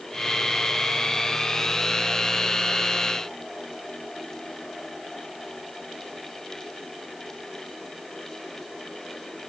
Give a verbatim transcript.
(no speech)